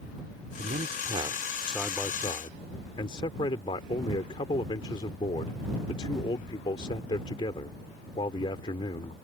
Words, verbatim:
The men camped side by side, and separated by only a couple of inches of board, the two old people sat there together, while the afternoon